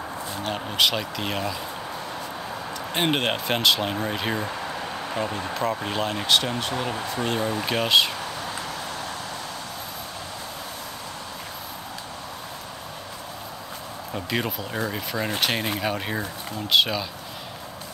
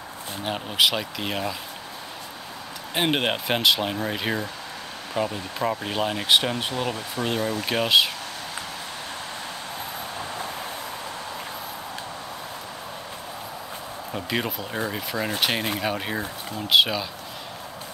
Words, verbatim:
And that looks like the uh, end of that fence line right here. Probably the property line extends a little bit further, I would guess. A beautiful area for entertaining out here once uh,